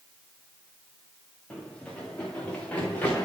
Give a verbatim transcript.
(no speech)